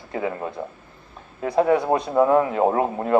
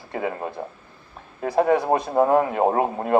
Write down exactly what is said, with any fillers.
듣게 되는 거죠. 이 사진에서 보시면은 이 얼룩 무늬가